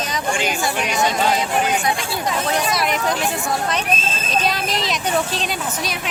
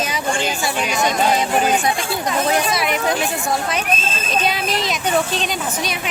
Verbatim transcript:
বগৰীয়া চাহ আৰু এইফালে লৈছে জলপাই। এতিয়া আমি ইয়াতে ৰখি কিনে ভাচনি